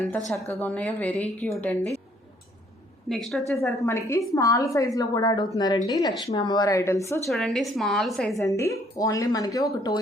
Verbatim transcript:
ఎంత చక్కగా ఉన్నాయో, వెరీ క్యూట్ అండి. నెక్స్ట్ వచ్చేసరికి మనకి స్మాల్ సైజులో కూడా అడుగుతున్నారండి లక్ష్మీ అమ్మవారి ఐడల్స్. చూడండి స్మాల్ సైజ్ అండి, ఓన్లీ మనకి ఒక టూ